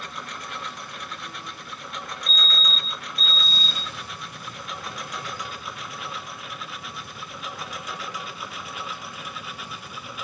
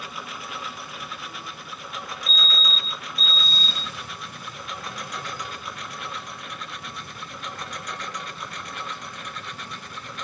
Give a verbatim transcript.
(no speech)